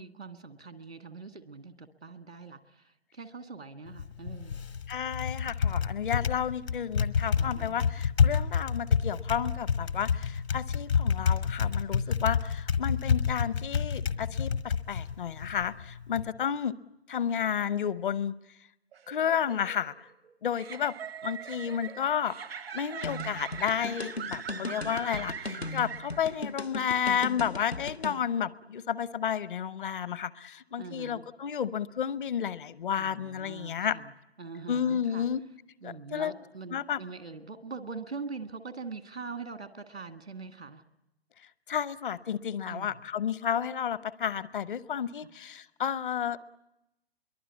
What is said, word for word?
มีความสำคัญยังไง ทำให้รู้สึกเหมือนอยากกลับบ้านได้ล่ะ แค่ข้าวสวยเนี่ยค่ะ เออ ใช่ค่ะ ขออนุญาตเล่านิดหนึ่ง มันเท้าความไปว่า เรื่องราวมันจะเกี่ยวข้องกับแบบว่าอาชีพของเราอะค่ะ มันรู้สึกว่า มันเป็นการที่อาชีพแปลก ๆ หน่อยนะคะ มันจะต้องทำงานอยู่บนเครื่องอะค่ะ โดยที่แบบบางทีมันก็ไม่มีโอกาสได้แบบ เขาเรียกว่าอะไรล่ะ กลับเข้าไปในโรงแรม แบบว่าได้นอนแบบอยู่สบาย ๆ อยู่ในโรงแรมอะค่ะ บาองะทีฮเราก็ะ ต้องอยู่บนเครื่องบินหลาย ๆ วอัา น อะไรอย่างเงี้ย ค่ะ อะฮอืะ อฮึ ค่ะ อืก็ ม ก็แลล้วยมันว่าแบบ ยังไงเอ่ย? บ บ บนเครื่องบินเขาก็จะมีข้าวให้เรารับประทานใช่ไหมคะ? ใช่ค่ะ จริง ๆ แล้เวอะ ออ เขามีข้าวให้เรารับประทาน แต่ด้วยความที่ ค่ะ เอ่อ